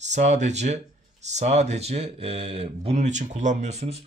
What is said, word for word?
sadece sadece e, bunun için kullanmıyorsunuz.